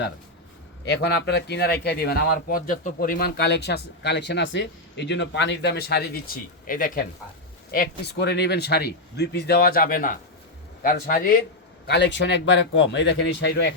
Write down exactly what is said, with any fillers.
এখন আপনারা কিনা রাখা দিবেন। আমার পর্যাপ্ত পরিমাণ কালেকশন কালেকশন আছে, এই জন্য পানির দামে শাড়ি দিচ্ছি। এই দেখেন, এক পিস করে নেবেন শাড়ি, দুই পিস দেওয়া যাবে না, কারণ শাড়ির কালেকশন একবারে কম। এই দেখেন, এই শাড়িটা